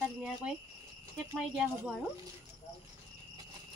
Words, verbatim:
ধুনীয়াকৈ টেপ মাৰি দিয়া হ'ব আৰু